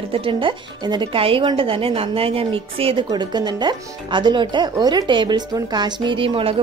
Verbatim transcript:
എടുത്തിട്ടുണ്ട്. എന്നിട്ട് കൈ കൊണ്ട് തന്നെ നന്നായി ഞാൻ മിക്സ് ചെയ്ത് കൊടുക്കുന്നുണ്ട്. അതിലോട്ട് ഒരു ടേബിൾ സ്പൂൺ കാശ്മീരി മുളക്